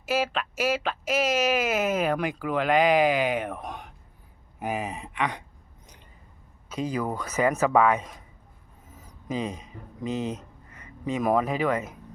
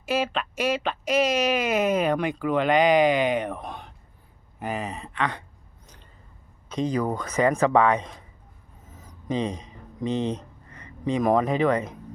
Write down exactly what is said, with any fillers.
เอ๊ะตะเอ๊ะตะเอ๊ะไม่กลัวแล้วอ่าอ่ะที่อยู่แสนสบายนี่มีมีหมอนให้ด้วย